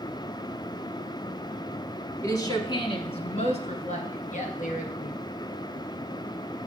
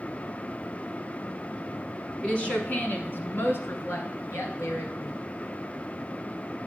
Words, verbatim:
It is Chopin at his most reflective, yet lyrically.